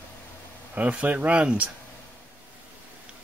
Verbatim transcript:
Hopefully it runs.